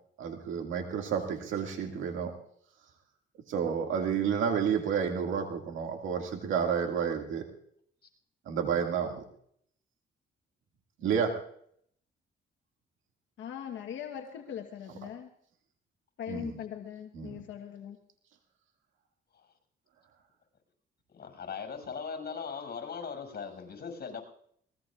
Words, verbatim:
அதுக்கு Microsoft Excel sheet வேணும். So அது இல்லைன்னா வெளியே போய் ஐநூறுரூவா கொடுக்கணும். அப்போ வருஷத்துக்கு ஆறாயிரம் ரூபாய் இருக்குது. அந்த பயம்தான் இல்லையா? நிறைய ஒர்க் இருக்குல்ல சார் அதுல ஃபைலிங் பண்றது நீங்க சொல்றதுல. ஆறாயிரம் செலவா இருந்தாலும் வருமானம் வரும் சார். Business setup